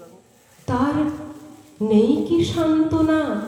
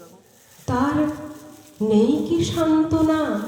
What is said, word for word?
তার নেই কি সান্ত্বনা?